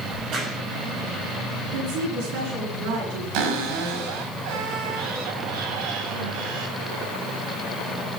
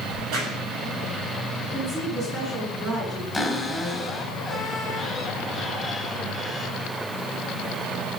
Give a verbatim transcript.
Conceive the special grudge.